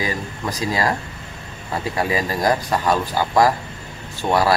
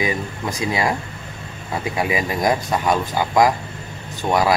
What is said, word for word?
mesinnya, nanti kalian dengar sehalus apa suara